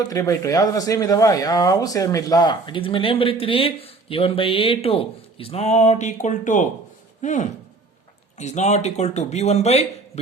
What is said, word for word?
Three by two ಯಾವ್ದಾರ same ಇದಾವ? ಯಾವ ಸೇಮ್ ಇಲ್ಲ. ಹಾಗಿದ ಮೇಲೆ ಏನ್ ಬರೀತೀರಿ? A one by A two is not equal to hmm is not equal to B one by